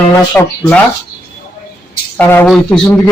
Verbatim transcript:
বাংলা সব খোলা, তারা ওই পিছন দিকে